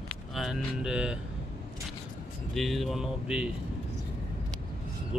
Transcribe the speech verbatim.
and uh, this is one of the